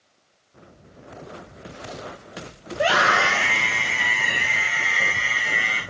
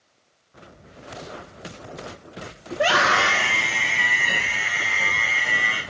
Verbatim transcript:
(no speech)